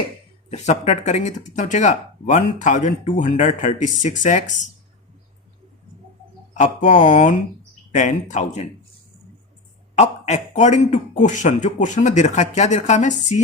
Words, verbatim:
जब सबट्रैक्ट करेंगे तो कितना बचेगा one thousand two hundred thirty six x upon ten thousand. अब अकॉर्डिंग टू क्वेश्चन, जो क्वेश्चन में दे रखा, क्या दे रखा हमें, सी